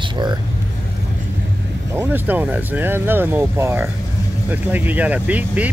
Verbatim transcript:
Bonus donuts, and another Mopar. Looks like you got a beep beep.